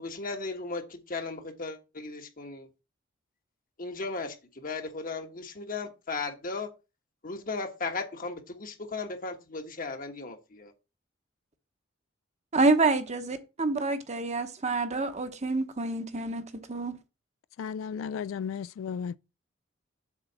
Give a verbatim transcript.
خوشی نداری رو مارکت کلام بخوای تارگتش کنی. اینجا مشکوکه. بعد خودم گوش میدم. فردا روز به من فقط میخوام به تو گوش بکنم بفهم تو بازی شهروندی یا مافیا. آیا و اجازه هم باگ داری از فردا اوکی میکنی اینترنت تو؟ سلام نگار جان، مرسی بابت